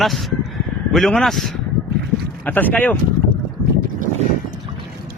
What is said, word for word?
Atas, gulong anas. Atas kayo.